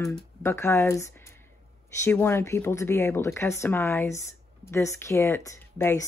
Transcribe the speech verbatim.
because she wanted people to be able to customize this kit based